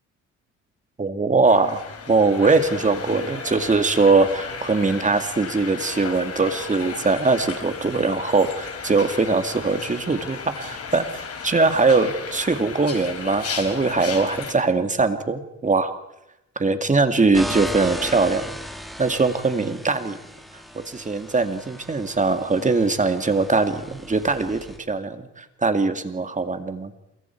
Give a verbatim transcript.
哇，哦，我也听说过的，就是说昆明它四季的气温都是在二十多度，然后就非常适合居住，对吧？但居然还有翠湖公园吗？还能喂海鸥，还在海边散步，哇，感觉听上去就非常的漂亮。那说昆明大理，我之前在明信片上和电视上也见过大理的，我觉得大理也挺漂亮的。大理有什么好玩的吗？